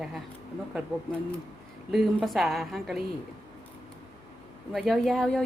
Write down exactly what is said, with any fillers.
นะคะนกกระบบมันลืมภาษาฮังการีมายาวๆ